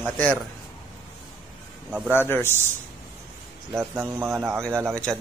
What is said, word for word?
Ngater, mga brothers, lahat ng mga nakakilala kay Chad